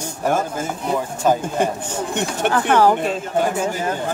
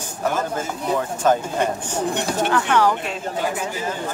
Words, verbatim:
A little bit more tight pants. Uh-huh, okay. okay.